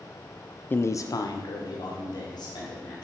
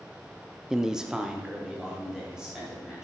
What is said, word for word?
in these fine, early autumn days spent at Manhattan.